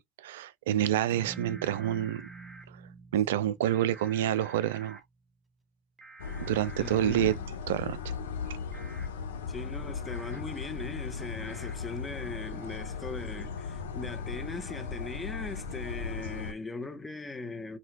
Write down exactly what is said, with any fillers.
en el Hades mientras un, mientras un cuervo le comía los órganos durante todo el día y toda la noche. Sí, no, este, vas muy bien, ¿eh? Es, a excepción de, de esto de, de Atenas y Atenea, este, yo creo que